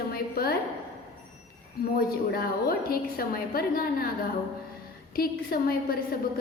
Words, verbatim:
समय पर मौज उड़ाओ, ठीक समय पर गाना गाओ। ठीक समय पर सब